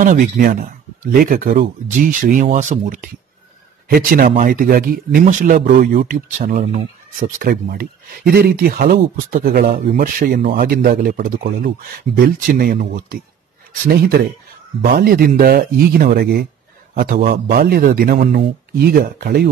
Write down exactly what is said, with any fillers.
ವಿಜ್ಞಾನ ಲೇಖಕರು ಜಿ ಶ್ರೀನಿವಾಸಮೂರ್ತಿ. ಹೆಚ್ಚಿನ ಮಾಹಿತಿಗಾಗಿ ನಿಮ್ಮ ಶಿಲ್ಲಾ ಬ್ರೋ ಯೂಟ್ಯೂಬ್ ಚಾನೆಲ್ ಅನ್ನು ಸಬ್ಸ್ಕ್ರೈಬ್ ಮಾಡಿ. ಇದೇ ರೀತಿ ಹಲವು ಪುಸ್ತಕಗಳ ವಿಮರ್ಶೆಯನ್ನು ಆಗಿಂದಾಗಲೇ ಪಡೆದುಕೊಳ್ಳಲು ಬೆಲ್ ಚಿಹ್ನೆಯನ್ನು ಒತ್ತಿ. ಸ್ನೇಹಿತರೆ, ಬಾಲ್ಯದಿಂದ ಈಗಿನವರೆಗೆ ಅಥವಾ ಬಾಲ್ಯದ ದಿನವನ್ನು ಈಗ ಕಳೆಯುವ